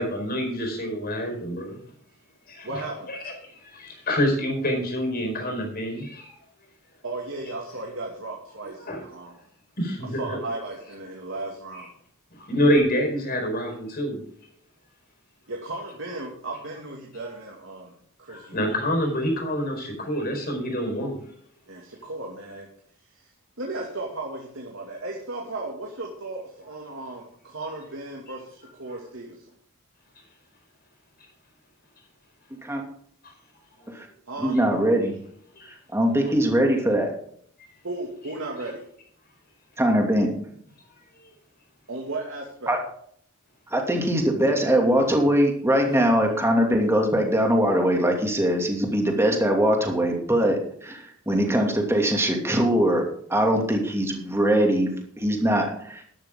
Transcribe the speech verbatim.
I know you just seen what happened, bro. What happened? Chris Eubank Junior and Conor Benny. Oh yeah, yeah, I saw he got dropped twice. Um, I saw the highlights in the, in the last round. You know they daddies had a rival too. Yeah, Conor Benny, I've been knew he better than um Chris. Now Conor, but he calling out Shakur. That's something he don't want. Man, Shakur, man. Let me ask Star Power what you think about that. Hey, Star Power, what's your thoughts on um Conor Benny versus Shakur Stevenson? He kind of, um, he's not ready. I don't think he's ready for that. Who? Who not ready? Conor Benny. On what aspect? I, I think he's the best at welterweight right now. If Conor Benny goes back down to waterweight, like he says, he's to be the best at welterweight. But when it comes to facing Shakur, I don't think he's ready. He's not.